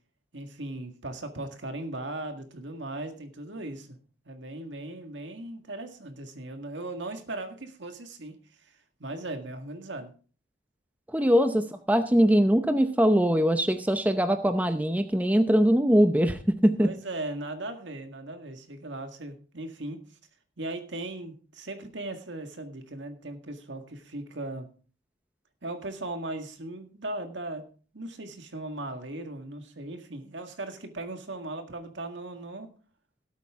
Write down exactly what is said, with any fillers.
Enfim, passaporte carimbado, tudo mais, tem tudo isso. É bem, bem, bem interessante, assim. Eu, não- eu não esperava que fosse assim, mas é bem organizado. Curioso, essa parte ninguém nunca me falou. Eu achei que só chegava com a malinha, que nem entrando num Uber. Pois é, nada a ver, nada a ver. Chega lá, você, enfim. E aí tem, sempre tem essa, essa dica, né? Tem um pessoal que fica, é um pessoal mais hum, da, da, não sei se chama maleiro, não sei, enfim. É os caras que pegam sua mala para botar no, no,